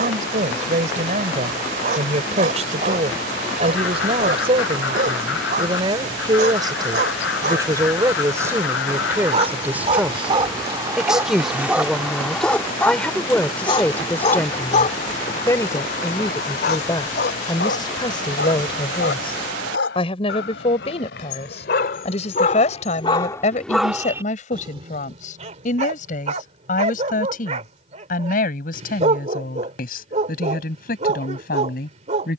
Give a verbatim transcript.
man's voice raised in anger when he approached the door, and he was now observing that man with an air of curiosity, which was already assuming the appearance of distrust. "Excuse me for one moment. I have a word to say to this gentleman." Bennydeck immediately drew back, and Missus Presty lowered her voice. "I have never before been at Paris, and it is the first time I have ever even set my foot in France. In those days I was thirteen, and Mary was ten years old." That he had inflicted on the family